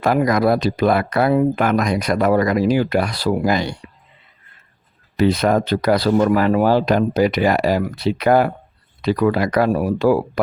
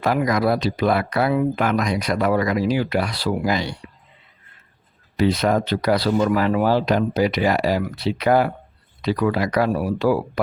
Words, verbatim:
karena di belakang tanah yang saya tawarkan ini udah sungai. Bisa juga sumur manual dan P D A M jika digunakan untuk